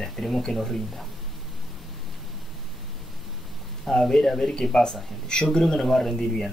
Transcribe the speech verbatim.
Esperemos que nos rinda. A ver, a ver qué pasa, gente. Yo creo que nos va a rendir bien.